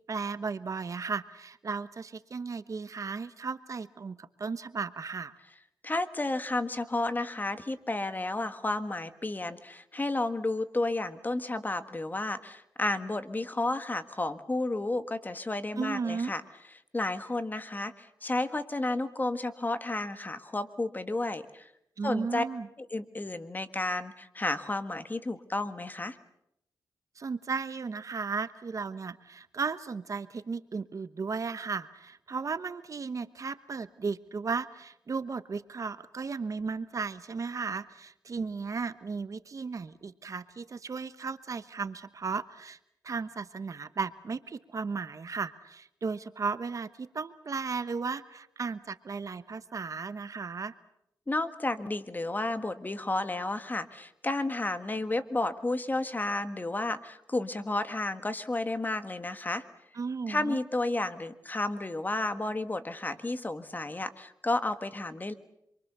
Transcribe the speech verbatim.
แปลบ่อยๆอะค่ะเราจะเช็คยังไงดีคะให้เข้าใจตรงกับต้นฉบับอะค่ะถ้าเจอคำเฉพาะนะคะที่แปลแล้วอ่ะความหมายเปลี่ยนให้ลองดูตัวอย่างต้นฉบับหรือว่าอ่านบทวิเคราะห์ค่ะของผู้รู้ก็จะช่วยได้มากอือหือเลยค่ะหลายคนนะคะใช้พจนานุกรมเฉพาะทางอะค่ะควบคู่ไปด้วยอืสนใจมเทคนิคอื่นๆในการหาความหมายที่ถูกต้องไหมคะ สนใจอยู่นะคะคือเราเนี่ยก็สนใจเทคนิคอื่นๆด้วยอะค่ะเพราะว่าบางทีเนี่ยแค่เปิดดิกหรือว่าดูบทวิเคราะห์ก็ยังไม่มั่นใจใช่ไหมคะทีเนี้ยมีวิธีไหนอีกคะที่จะช่วยเข้าใจคำเฉพาะทางศาสนาแบบไม่ผิดความหมายอะค่ะโดยเฉพาะเวลาที่ต้องแปลหรือว่าอ่านจากหลายๆภาษานะคะนอกจากดิกหรือว่าบทวิเคราะห์แล้วอะค่ะการถามในเว็บบอร์ดผู้เชี่ยวชาญหรือว่ากลุ่มเฉพาะทางก็ช่วยได้มากเลยนะคะอือหืถ้ามีอ ตัวอย่างหรือคำหรือว่าบริบทอะค่ะที่สงสัยอะก็เอาไปถามได้